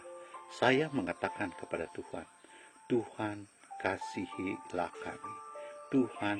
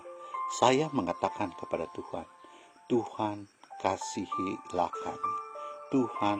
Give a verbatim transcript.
Saya mengatakan kepada Tuhan, Tuhan kasihilah kami. Tuhan